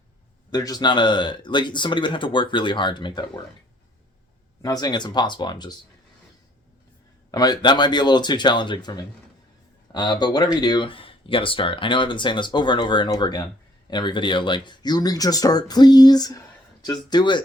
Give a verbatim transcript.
They're just not a... Like, somebody would have to work really hard to make that work. I'm not saying it's impossible, I'm just... That might, that might be a little too challenging for me. Uh, but whatever you do, you gotta start. I know I've been saying this over and over and over again in every video, like, you need to start, please! Just do it!